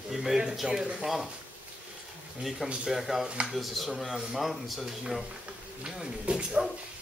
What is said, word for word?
he made the jump to Pana. And he comes back out and does a Sermon on the Mount and says, you know, you don't need to